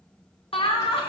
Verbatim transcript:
(no speech)